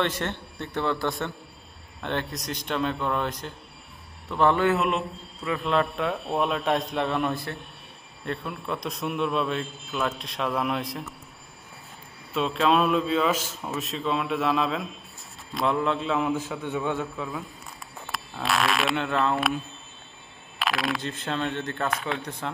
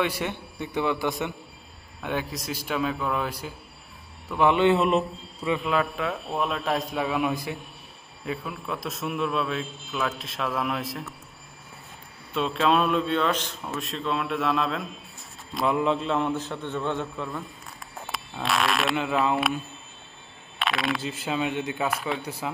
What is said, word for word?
হয়েছে দেখতে পাচ্ছেন, আর একই সিস্টেমে করা হয়েছে। তো ভালোই হলো, পুরো ফ্ল্যাটটা ওয়ালে টাইলস লাগানো হয়েছে। দেখুন কত সুন্দরভাবে এই ফ্ল্যাটটি সাজানো হয়েছে। তো কেমন হলো ভিউয়ার্স অবশ্যই কমেন্টে জানাবেন, ভালো লাগলে আমাদের সাথে যোগাযোগ করবেন। আর এই ধরনের রাউন্ড এবং জিপসামের যদি কাজ করতে চান